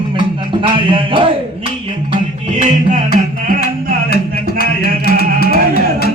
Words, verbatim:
நீ எம்மல் நீ